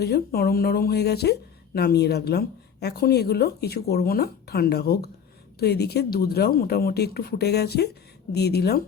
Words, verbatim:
নরম নরম হয়ে গেছে, নামিয়ে রাখলাম। এখন এগুলো কিছু করব না, ঠান্ডা হোক। তো এদিকে দুধটাও মোটামুটি একটু ফুটে গেছে, দিয়ে দিলাম